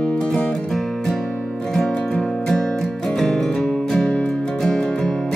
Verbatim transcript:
(no speech)